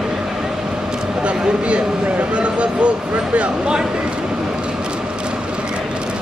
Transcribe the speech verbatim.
Camera number four front पे आओ।